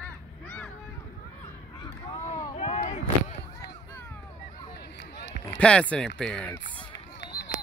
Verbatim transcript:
Pass interference.